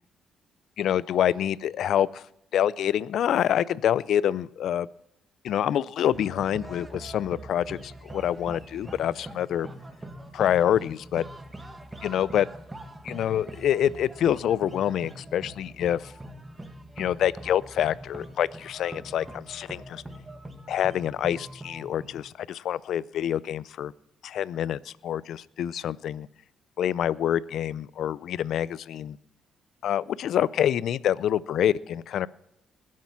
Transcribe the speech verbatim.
You know, do I need help delegating? No, I, I could delegate them. Uh, you know, I'm a little behind with, with some of the projects, what I want to do, but I have some other priorities. But you know, but you know, it, it it feels overwhelming, especially if you know that guilt factor. Like you're saying, it's like I'm sitting just having an iced tea, or just I just want to play a video game for ten minutes, or just do something, play my word game, or read a magazine, uh, which is okay. You need that little break and kind of